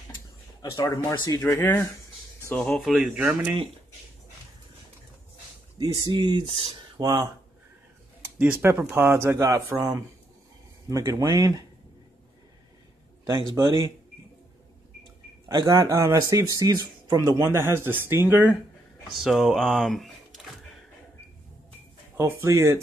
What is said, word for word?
I started more seeds right here, so hopefully it germinate. These seeds, wow, these pepper pods I got from McElwain. Thanks, buddy. I got um, I saved seeds from the one that has the stinger, so um, hopefully it